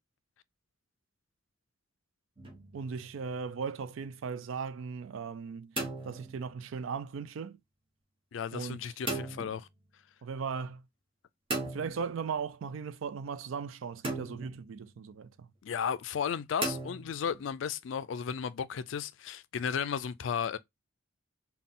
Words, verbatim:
Und ich äh, wollte auf jeden Fall sagen, ähm, dass ich dir noch einen schönen Abend wünsche. Ja, das Und wünsche ich dir auf jeden Fall auch. auf jeden Fall, vielleicht sollten wir mal auch Marineford nochmal zusammenschauen. Es gibt ja so YouTube-Videos und so weiter. Ja, vor allem das und wir sollten am besten noch, also wenn du mal Bock hättest, generell mal so ein paar